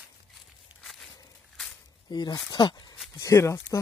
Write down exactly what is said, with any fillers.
এই রাস্তা যে রাস্তা